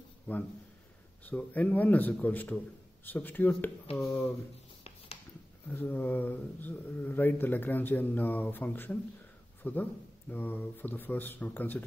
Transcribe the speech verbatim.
one. So n one is equals to, substitute, uh, uh, write the Lagrangian uh, function for the uh, for the first, uh, consider